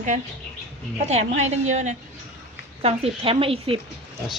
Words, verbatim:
กันเขาแถมมาให้ตั้งเยอะเลยสั่งสิบแถมมาอีกสิบ